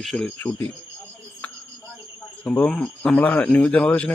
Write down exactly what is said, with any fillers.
Visual shoot ചെയ്യും. സംഭവം നമ്മളെ ന്യൂ ജനറേഷനെ